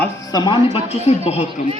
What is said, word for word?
आज सामान्य बच्चों से बहुत कम था।